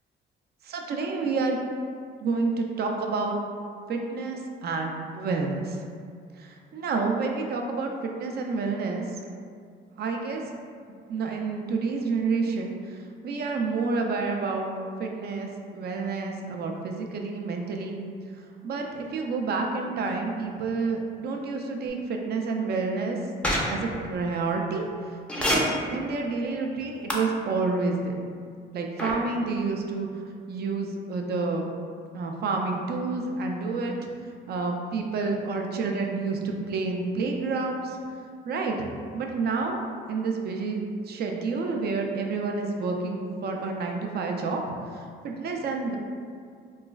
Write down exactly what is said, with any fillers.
So, today we are going to talk about fitness and wellness. Now, when we talk about fitness and wellness, I guess n- in today's generation, we are more aware about fitness, wellness, about physically, mentally. But if you go back in time, people don't used to take fitness and wellness as a priority because in their daily routine, it was always there. Like farming, they used to use uh, the uh, farming tools and do it. Uh, people or children used to play in playgrounds, right? But now, in this busy schedule where everyone is working for a nine to five job, fitness and